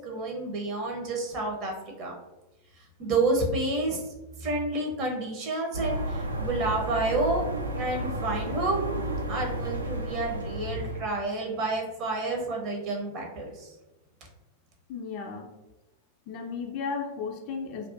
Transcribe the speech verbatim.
growing beyond just South Africa. Those space friendly conditions in Bulawayo and Windhoek are going to be a real trial by fire for the young batters. Yeah, Namibia hosting is